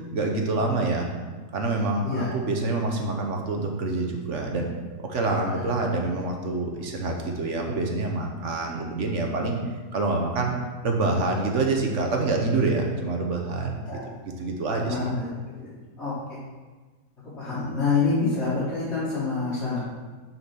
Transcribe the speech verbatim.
gak gitu lama ya, karena memang ya. Aku biasanya memaksimalkan waktu untuk kerja juga, dan oke okay lah, alhamdulillah ada memang waktu istirahat gitu ya. Aku biasanya makan, kemudian ya paling kalau nggak makan rebahan gitu aja sih Kak, tapi nggak tidur ya, cuma rebahan gitu, gitu-gitu aja sih. Oke, aku paham. Nah ini bisa berkaitan sama masalah